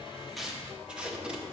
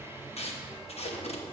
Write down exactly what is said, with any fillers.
(no speech)